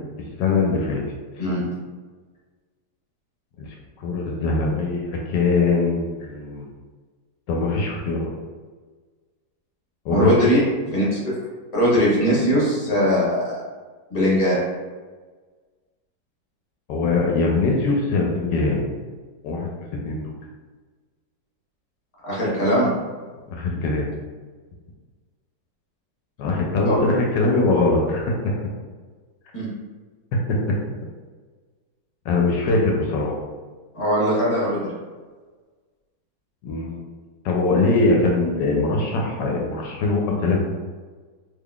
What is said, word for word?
السنة اللي فاتت. مم. الكرة الذهبية كان. طب ما فيش اختيارات. هو انا. رودري فينيسيوس رودري فينيسيوس آه، بلينجهام. هو يا فينيسيوس يا بلينجهام. واحد من الاثنين دول. آخر كلام. اخر كلام. صح، انت لما تقول اخر كلام يبقى غلط. مم. انا مش فاكر بصراحة. هو اللي خدها رودري. مم. طب هو ليه كان مرشح مرشحين هم الثلاثة؟